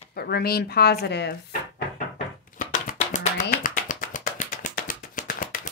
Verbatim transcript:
but remain positive. All right.